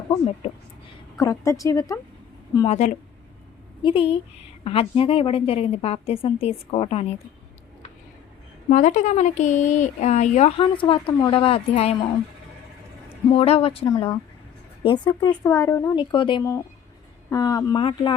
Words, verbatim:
మెట్టు, క్రొత్త జీవితం మొదలు. ఇది ఆజ్ఞగా ఇవ్వడం జరిగింది బాప్తిజం తీసుకోవటం అనేది. మొదటగా మనకి యోహాను సువార్త మూడవ అధ్యాయము మూడవ వచనంలో యేసుక్రీస్తు వారును నికోదేము మాట్లా